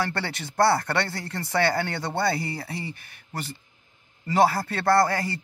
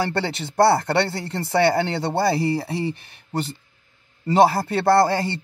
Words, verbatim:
Bilic's back. I don't think you can say it any other way. He he was not happy about it. He